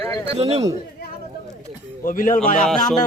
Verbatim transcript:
বিলাল ভাই